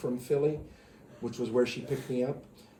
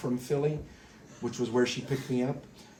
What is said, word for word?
from Philly, which was where she picked me up.